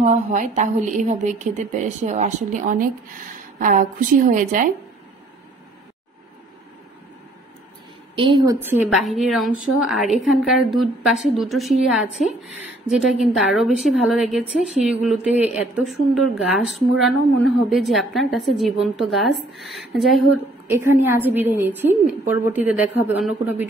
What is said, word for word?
হয় তাহলে এভাবে খেতে পেরে সে আসলে অনেক খুশি হয়ে যায়। এই হচ্ছে বাহিরের অংশ, আর এখানকার দুই পাশে দুটো সিঁড়ি আছে, যেটা কিন্তু আরো বেশি ভালো লেগেছে। সিঁড়িগুলোতে এত সুন্দর গাছ মোড়ানো, মনে হবে যে আপনার কাছে জীবন্ত গাছ। যাই হোক, এখানে আজ বিদায় নিচ্ছি, পরবর্তীতে দেখা হবে অন্য কোনো ভিডিও।